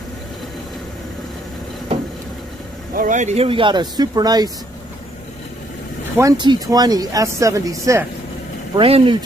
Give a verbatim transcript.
All righty, here we got a super nice twenty twenty S seventy-six, brand new